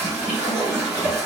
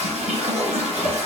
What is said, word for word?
(no speech)